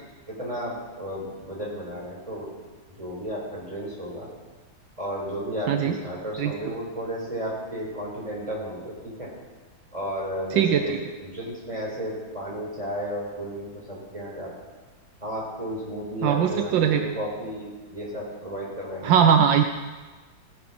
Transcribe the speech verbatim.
कितना बजट बना रहे हैं, तो जो भी आपका ड्रिंक्स होगा और जो भी हाँ जी। आपके स्टार्टर्स ड्रिंक्स होंगे वो थोड़े से आपके कॉन्टिनेंटल होंगे, ठीक है। और ठीक है जैसे ठीक है। ड्रिंक्स में ऐसे पानी, चाय और कोल्ड ड्रिंक तो सबके यहाँ जाता है, हम आपको स्मूदी हाँ या वो फिर सब तो टी रहेगा। कॉफ़ी ये सब प्रोवाइड करवाएंगे। हाँ हाँ हाँ